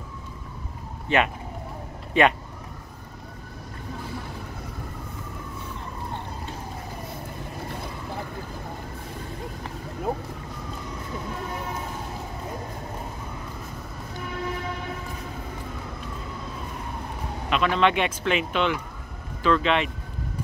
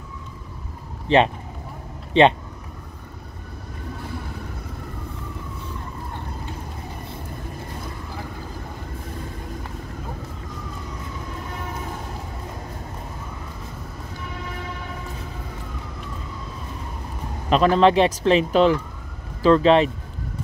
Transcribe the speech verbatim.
Yeah. Yeah. Ako na mag-explain, tol. Tour guide.